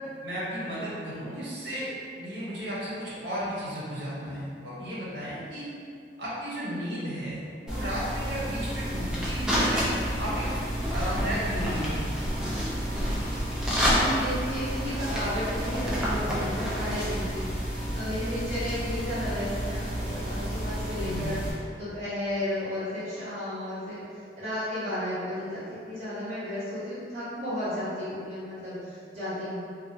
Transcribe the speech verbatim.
मैं आपकी मदद करूँ, इससे लिए मुझे आपसे कुछ और भी चीज़ों को जानना है। तो आप ये बताएँ कि आपकी जो नींद है, वो रात में क्या बीच में टूटती है या आप एक आरामदायक नींद लेते हैं? रात के बारह एक बजे तक इतनी ज़्यादा मैं व्यस्त होती हूँ, थक बहुत जाती हूँ मैं मतलब जाती हूँ।